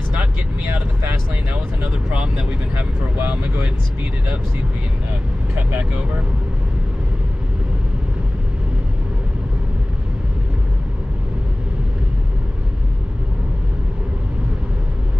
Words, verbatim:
It's not getting me out of the fast lane. That was another problem that we've been having for a while. I'm gonna go ahead and speed it up, see if we can uh, cut back over.